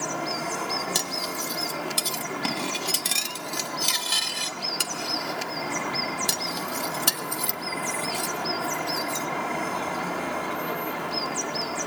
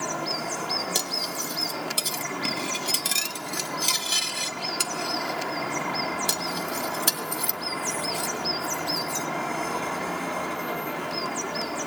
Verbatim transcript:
(no speech)